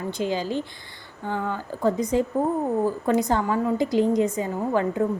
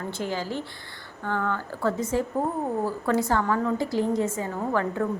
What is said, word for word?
On చేయాలి. కొద్దిసేపు కొన్ని సామాన్లు ఉంటే క్లీన్ చేశాను వంట రూమ్